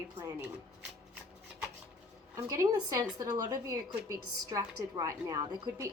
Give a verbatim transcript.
planning. I'm getting the sense that a lot of you could be distracted right now. There could be